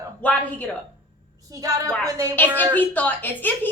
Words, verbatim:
Why did he get up? He got up Why? when they were... As if he thought... As if he